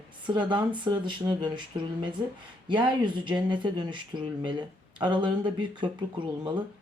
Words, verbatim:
sıradan sıra dışına dönüştürülmesi, yeryüzü cennete dönüştürülmeli. Aralarında bir köprü kurulmalı